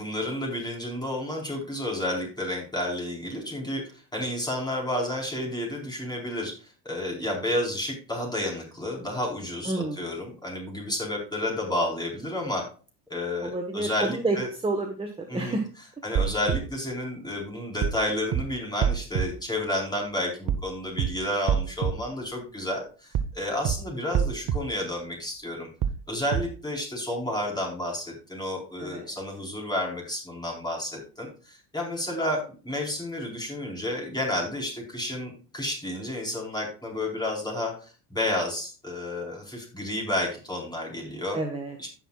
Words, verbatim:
Bunların da bilincinde olman çok güzel özellikle renklerle ilgili. Çünkü, hani, insanlar bazen şey diye de düşünebilir, eee, ya, beyaz ışık daha dayanıklı, daha ucuz Hımm. atıyorum. Hani, bu gibi sebeplere de bağlayabilir ama, eee, Olabilir. Onun da özellikle etkisi olabilir tabii. Hı hı. Hani, özellikle senin, eee, bunun detaylarını bilmen, işte, çevrenden belki bu konuda bilgiler almış olman da çok güzel. Eee, aslında biraz da şu konuya dönmek istiyorum. Özellikle, işte, sonbahardan bahsettin, o, ııı, Evet. sana huzur verme kısmından bahsettin. Ya, mesela mevsimleri düşününce genelde, işte, kışın kış deyince insanın aklına böyle biraz daha beyaz, ııı, hafif gri belki tonlar geliyor. Evet. İş